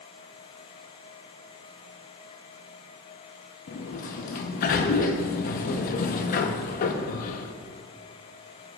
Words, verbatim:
(no speech)